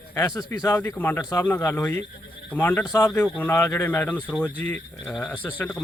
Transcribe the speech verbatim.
S S P ਸਾਹਿਬ ਦੀ commander ਸਾਹਿਬ ਨਾਲ ਗੱਲ ਹੋਈ। ਕਮਾਂਡਰ ਸਾਹਿਬ ਦੇ ਹੁਕਮ ਨਾਲ ਜਿਹੜੇ ਮੈਡਮ ਸਰੋਜ ਜੀ ਅਸਿਸਟੈਂਟ